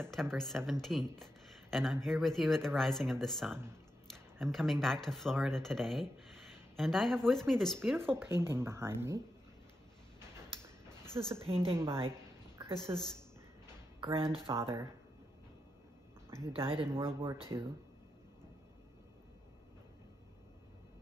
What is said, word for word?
September seventeenth, and I'm here with you at the rising of the sun. I'm coming back to Florida today, and I have with me this beautiful painting behind me. This is a painting by Chris's grandfather, who died in World War Two.